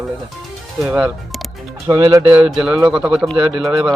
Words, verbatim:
তো এবার সবাই মিলে ডিলারের কথা কইতাম যে ডিলারে